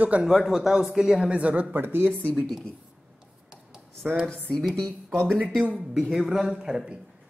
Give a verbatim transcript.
जो कन्वर्ट होता है उसके लिए हमें जरूरत पड़ती है सीबीटी की। Sir CBT cognitive behavioural therapy,